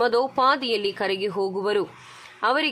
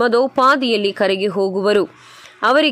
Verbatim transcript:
ಮದೋಪಾದಿಯಲ್ಲಿ ಕರಗಿ ಹೋಗುವರು. ಅವರಿಗೆ